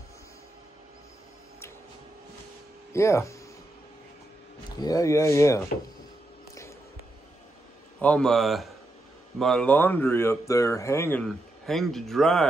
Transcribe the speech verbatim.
Yeah. Yeah, yeah, yeah. All my, my laundry up there hanging, hang to dry.